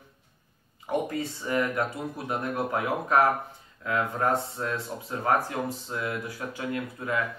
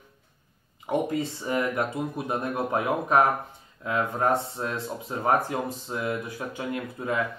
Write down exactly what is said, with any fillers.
opis gatunku danego pająka wraz z obserwacją, z doświadczeniem, które